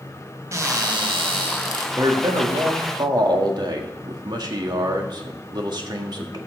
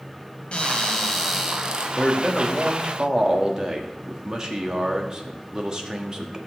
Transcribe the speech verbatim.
There's been a warm thaw all day, with mushy yards and little streams of